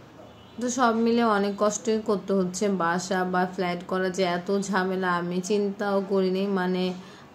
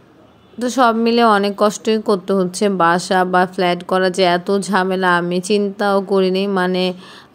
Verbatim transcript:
তো সব মিলে অনেক কষ্টই করতে হচ্ছে। বাসা বা ফ্ল্যাট করা যে এত ঝামেলা আমি চিন্তাও করিনি। মানে